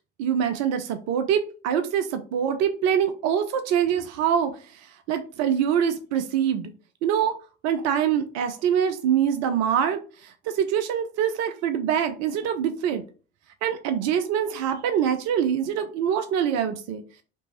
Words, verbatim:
You mentioned that supportive, I would say supportive planning also changes how like failure is perceived. You know, when time estimates miss the mark, the situation feels like feedback instead of defeat, and adjustments happen naturally instead of emotionally, I would say.